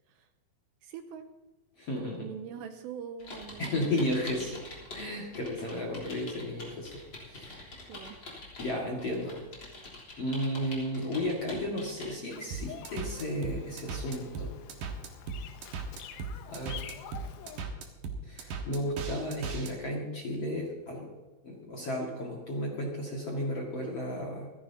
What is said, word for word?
Sí, pues, el niño Jesús, el el... niño Jesús. Que risa me da cuando le dice el niño Jesús. Sí. Ya, entiendo. Mm, uy, acá yo no sé si existe ese, ese asunto. A ver. Me gustaba, es que mira, acá en Chile, al- o sea, como tú me cuentas eso, a mí me recuerda